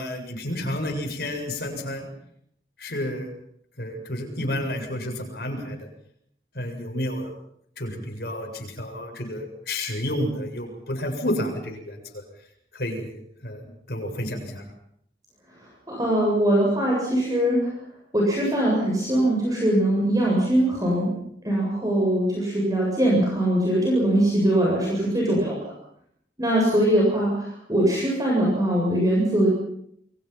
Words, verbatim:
呃，你平常的一天三餐是呃，就是一般来说是怎么安排的？呃，有没有就是比较几条这个实用的又不太复杂的这个原则，可以呃跟我分享一下吗？呃，我的话其实我吃饭很希望就是能营养均衡，然后就是比较健康，我觉得这个东西对我来说是最重要的。那所以的话，我吃饭的话，我的原则